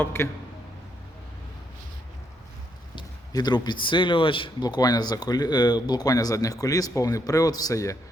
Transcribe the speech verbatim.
Гідропідсилювач, блокування, за колі... блокування задніх коліс, повний привод, все є.